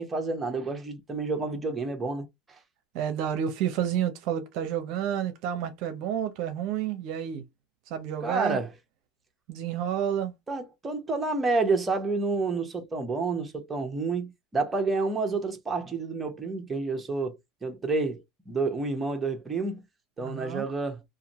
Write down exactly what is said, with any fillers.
fazer nada. Eu gosto de também jogar um videogame, é bom, né? É da hora. E o FIFAzinho, tu falou que tá jogando e tal, mas tu é bom, tu é ruim? E aí? Sabe jogar? Cara, Desenrola? tá, tô, tô na média, sabe? Não, não sou tão bom, não sou tão ruim. Dá pra ganhar umas outras partidas do meu primo, que eu sou, tenho três, dois- um irmão e dois primos. Então nós Aham. joga,